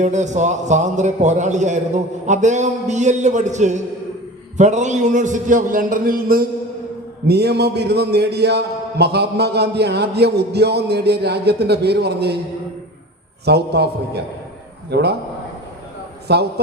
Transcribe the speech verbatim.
സ്വാതന്ത്ര്യ പോരാളിയായിരുന്നു അദ്ദേഹം. ബി എല്ലിൽ പഠിച്ച് ഫെഡറൽ യൂണിവേഴ്സിറ്റി ഓഫ് ലണ്ടനിൽ നിന്ന് നിയമബിരുദം നേടിയ മഹാത്മാഗാന്ധി ആദ്യം ഉദ്യോഗം നേടിയ രാജ്യത്തിൻ്റെ പേര് പറഞ്ഞേ, സൗത്ത് ആഫ്രിക്ക. എവിടെ? സൗത്ത്